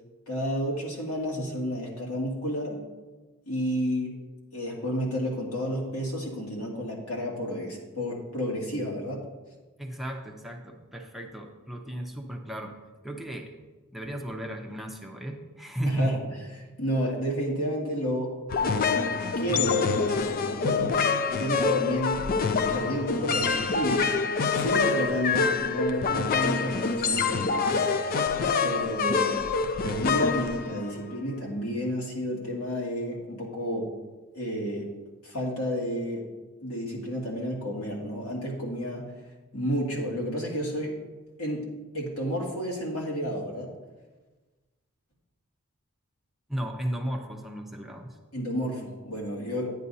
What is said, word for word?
Cada ocho semanas hacer una descarga muscular y, y después meterle con todos los pesos y continuar con la carga progres- por- progresiva, ¿verdad? Exacto, exacto, perfecto, lo tienes súper claro. Creo que deberías volver al gimnasio, ¿eh? No, definitivamente lo, lo quiero volver a hacer. Siento que también perdí un poco la disciplina. Sigo entrenando, no me, no me niego a que sigo entrenando, pero perdí la, la disciplina y también ha sido el tema de un poco eh, falta de, de disciplina también al comer, ¿no? Antes comía mucho. Lo que pasa es que yo soy, en ectomorfo es el más delgado, ¿verdad? No, endomorfos son los delgados. Endomorfo. Bueno, yo